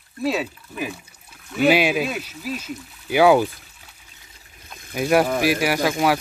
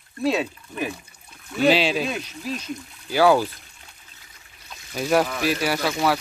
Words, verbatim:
Meri, meri. Mere. Viși, viși. Ia auzi. Exact, prieteni, așa cum ați